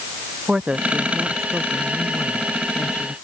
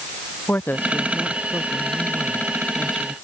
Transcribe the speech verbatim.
Porthos, who had not spoken one word, answered,